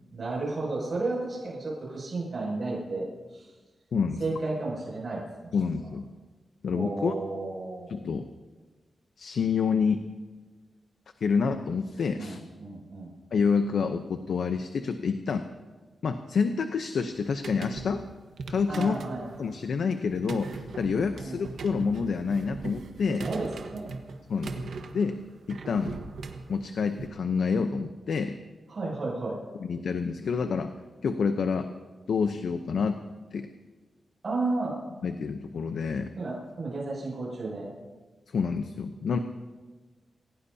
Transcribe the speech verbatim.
なるほど。それは確かにちょっと不信感抱いて、そうなんです正解かもしれないですね。そうなんですよ。だから僕はおちょっと信用に欠けるなと思って、うんうん、予約はお断りして、ちょっと一旦、まあ選択肢として確かに明日買う可能かもしれないけれど、ただ予約することのものではないなと思って、そうですね。そうなんです。で、一旦持ち帰って考えようと思って、はいはいはい。ここに至るんですけど、だから今日これからどうしようかなって考えているところで、今、今現在進行中で。そうなんですよ。な